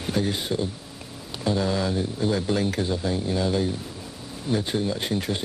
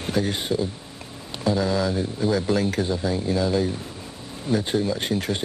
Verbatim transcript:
they just sort of, I don't know, they wear blinkers, I think, you know, they, they're too much interested